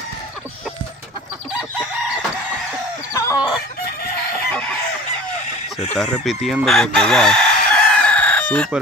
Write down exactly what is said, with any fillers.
Se está repitiendo porque wow, súper.